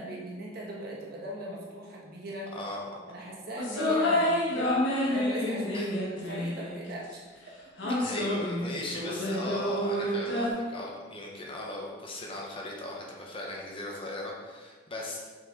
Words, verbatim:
إن أنت دول تبقى دولة مفتوحة كبيرة، أنا حاسّاها إن هي فاهم لازم تكون خريطة ما تقلقش. أيوه، هي شي بس إنه أنا فعلًا باحكي آه، يمكن آه لو بصّينا على الخريطة هتبقى فعلًا جزيرة صغيرة، بس